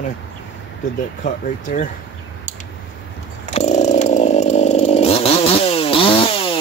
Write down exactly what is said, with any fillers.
I did that cut right there.